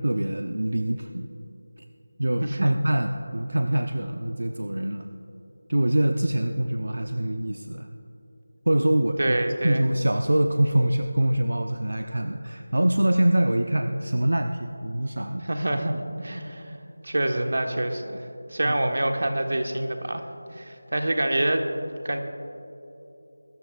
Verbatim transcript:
特别离谱，就看饭看不下去了，就直接走人了。就我记得之前的空熊猫还是那个意思的，或者说我我小时候的空空熊空熊猫我是很爱看的，然后出到现在我一看什么烂片，我是傻了。确实，那确实，虽然我没有看它最新的吧，但是感觉感。